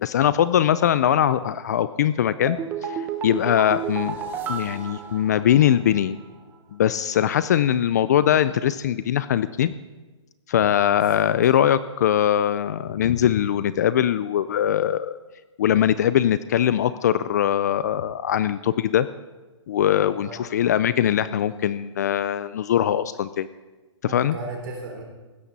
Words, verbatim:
بس أنا أفضّل مثلًا لو أنا ه هأقيم في مكان يبقى م يعني ما بين البينين، بس أنا حاسس إن الموضوع ده interesting لينا إحنا الاتنين، فإيه رأيك ننزل ونتقابل و ولمّا نتقابل نتكلم أكتر عن الtopic ده و ونشوف إيه الأماكن اللي إحنا ممكن نزورها أصلًا تاني، اتفقنا؟ تعالَ نتفق.